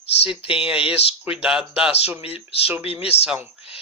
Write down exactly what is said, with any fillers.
se tenha esse cuidado da submissão.